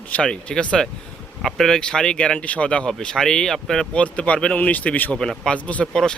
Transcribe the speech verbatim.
শাড়ি, ঠিক আছে। আপনারা শাড়ি গ্যারান্টি সহ দেওয়া হবে, শাড়ি আপনারা পরতে পারবেন, উনিশ থেকে বিশ হবে না, পাঁচ বছর পরও